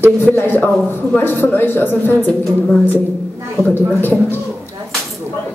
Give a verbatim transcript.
den vielleicht auch manche von euch aus dem Fernsehen mal sehen, ob ihr den noch kennt.